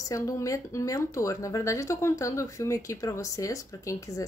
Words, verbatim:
sendo um mentor. Na verdade, eu tô contando o filme aqui pra vocês, pra quem quiser